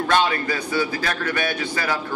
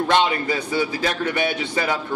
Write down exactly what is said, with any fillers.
routing this so that the decorative edge is set up correctly.